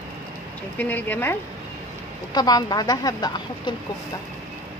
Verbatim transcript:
شايفين الجمال. وطبعا بعدها هبدأ احط الكفتة.